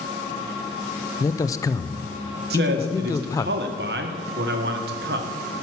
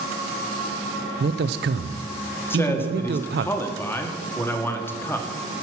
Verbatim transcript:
Let us come. It says, it is qualified what I want it to cut.